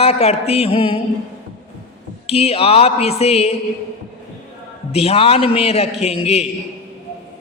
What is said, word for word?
करती हूँ कि आप इसे ध्यान में रखेंगे।